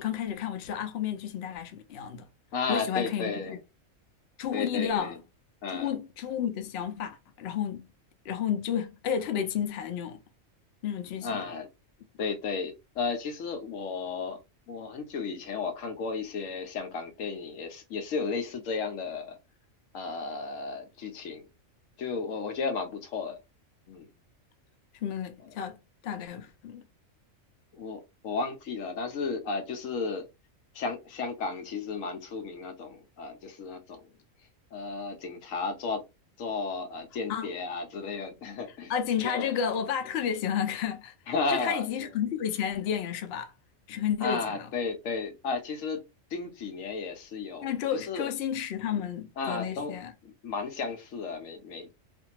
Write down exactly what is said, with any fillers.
刚开始看我就知道啊后面剧情大概什么样的。我啊，喜欢对看一部剧，对出乎对意料，对对，出嗯。乎出乎你的想法，然后然后你就而且特别精彩的那种那种剧情。啊，对对，呃，其实我我很久以前我看过一些香港电影，也是也是有类似这样的呃剧情，就我我觉得蛮不错的。嗯，什么叫大概有什么？我我忘记了，但是呃，就是香香港其实蛮出名那种呃，就是那种呃警察做做呃间谍啊啊之类的，啊！警察这就个，我爸特别喜欢看，这他已经是很久以前的电影是吧？是很久以前啊，的。对对啊，其实近几年也是有，就像周周是星驰他们的啊，都那些，蛮相似的，每每